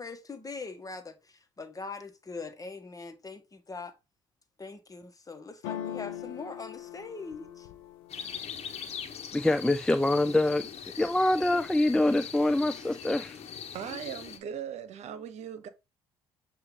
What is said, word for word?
prayers too big, rather. But God is good. Amen. Thank you, God. Thank you. So it looks like we have some more on the stage. We got Miss Yolanda. Yolanda, how you doing this morning, my sister? I am good. How are you?